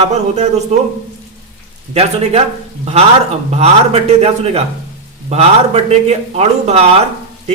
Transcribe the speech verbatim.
पर होता है दोस्तों, ध्यान सुनेगा, भार भार बट्टे, ध्यान सुनेगा, भार बट्टे के अणु भार